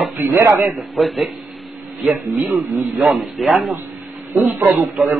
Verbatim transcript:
Por primera vez después de diez mil millones de años, un producto de